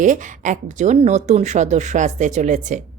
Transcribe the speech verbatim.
একজন নতুন সদস্য আসতে চলেছে।